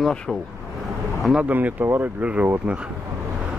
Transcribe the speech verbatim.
Нашел. А надо мне товары для животных.